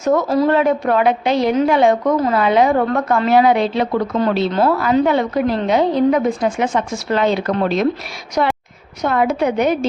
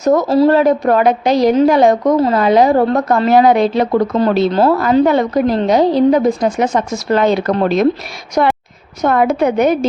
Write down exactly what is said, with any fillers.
So உங்களுடைய ப்ராடக்டை எந்த அளவுக்கு உங்களால் ரொம்ப கம்மியான ரேட்டில் கொடுக்க முடியுமோ அந்த அளவுக்கு நீங்கள் இந்த பிஸ்னஸில் சக்ஸஸ்ஃபுல்லாக இருக்க முடியும். ஸோ ஸோ அடுத்தது